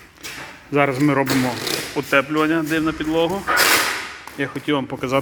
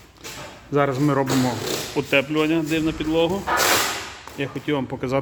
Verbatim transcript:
Зараз ми робимо утеплювання, дим на підлогу. Я хотів вам показати.